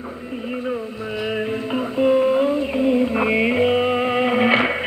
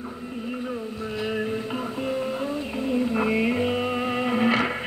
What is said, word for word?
(no speech)